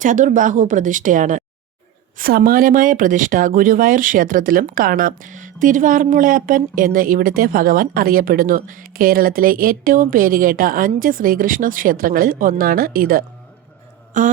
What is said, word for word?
ചതുർബാഹു പ്രതിഷ്ഠയാണ്. സമാനമായ പ്രതിഷ്ഠ ഗുരുവായൂർ ക്ഷേത്രത്തിലും കാണാം. തിരുവാർമുളയപ്പൻ എന്ന് ഇവിടുത്തെ ഭഗവാൻ അറിയപ്പെടുന്നു. കേരളത്തിലെ ഏറ്റവും പേരുകേട്ട അഞ്ച് ശ്രീകൃഷ്ണ ക്ഷേത്രങ്ങളിൽ ഒന്നാണ് ഇത്.